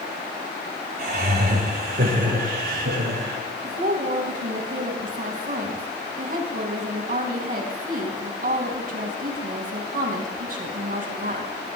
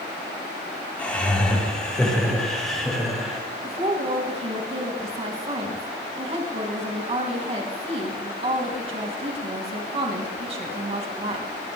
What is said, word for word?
Before war became a theme of precise science, the headquarters of the Army Head seized with all the picturesque details so common to pictures in nautical life.